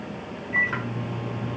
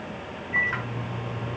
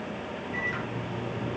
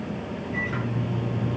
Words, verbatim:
(no speech)